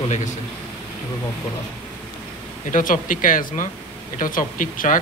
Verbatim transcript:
চলে গেছে, এবার অফ করা। এটা হচ্ছে অপটিক কায়াজমা, এটা হচ্ছে অপটিক ট্রাক।